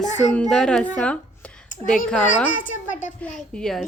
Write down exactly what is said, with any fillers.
सुंदर असा देखावा. यस,